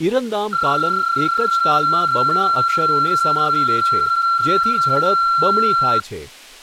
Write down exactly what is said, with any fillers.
ઈરંદામ કાલમ એક જ તાલમાં બમણા અક્ષરોને સમાવી લે છે, જેથી ઝડપ બમણી થાય છે.